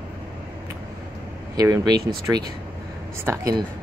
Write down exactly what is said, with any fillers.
Here in Regent Street, stacking